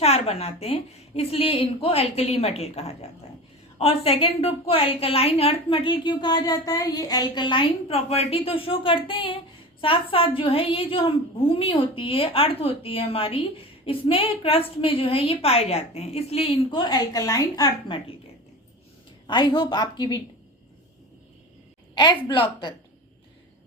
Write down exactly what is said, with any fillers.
क्षार बनाते हैं, इसलिए इनको एल्कली मेटल कहा जाता है। और सेकेंड ग्रुप को एल्कलाइन अर्थ मेटल क्यों कहा जाता है? ये एल्कलाइन प्रॉपर्टी तो शो करते हैं, साथ साथ जो है ये जो हम भूमि होती है, अर्थ होती है हमारी, इसमें क्रस्ट में जो है ये पाए जाते हैं, इसलिए इनको एल्कलाइन अर्थ मेटल कहते हैं। आई होप आपकी भी एस ब्लॉक तत्व